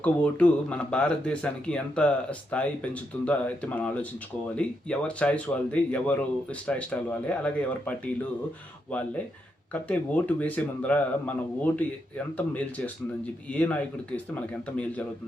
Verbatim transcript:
ఒక్క ఓటు మన భారతదేశానికి ఎంత స్థాయి పెంచుతుందో అయితే మనం ఆలోచించుకోవాలి. ఎవరి చాయిస్ వాళ్ళది, ఎవరు ఇష్ట ఇష్టాలు వాళ్ళే, అలాగే ఎవరి పార్టీలు వాళ్ళే. కాకపోతే ఓటు వేసే ముందర మన ఓటు ఎంత మేలు చేస్తుందని చెప్పి, ఏ నాయకుడికి వేస్తే మనకి ఎంత మేలు జరుగుతుంది